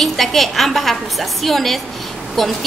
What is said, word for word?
vista que ambas acusaciones contienen